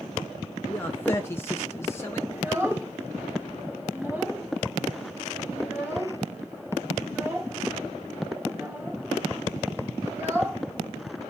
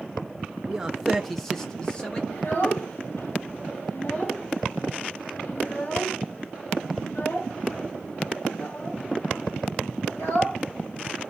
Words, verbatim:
We are thirty sisters, so we...